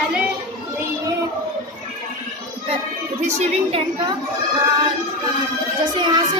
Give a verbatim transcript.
पहले ये receiving end का जैसे यहाँ से